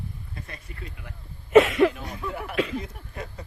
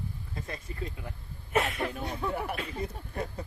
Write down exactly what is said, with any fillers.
Kasi si Kuya Ray.